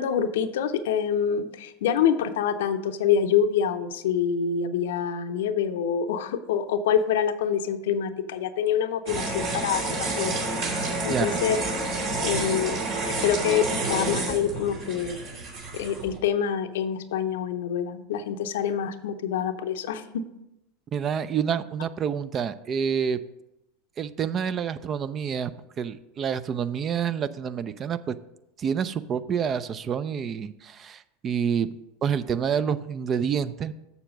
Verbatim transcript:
grupitos, em, ya no me importaba tanto si había lluvia o si había nieve o, o, o cuál fuera la condición climática, ya tenía una motivación para, para hacerlo. Ya. Entonces, em, creo que está más ahí como que eh, el tema en España o en Noruega. La gente sale más motivada por eso. Mira, y una, una pregunta. eh, el tema de la gastronomía, porque el- la gastronomía latinoamericana pues tiene su propia sazón y, y pues el tema de los ingredientes.